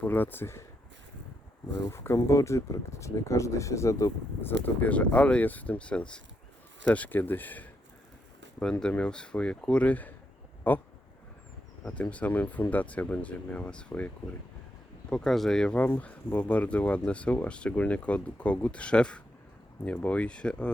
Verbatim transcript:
Polacy mają w Kambodży, praktycznie każdy się za, do, za to bierze, ale jest w tym sens. Też kiedyś będę miał swoje kury. O! A tym samym fundacja będzie miała swoje kury. Pokażę je Wam, bo bardzo ładne są, a szczególnie kogut, szef. Nie boi się.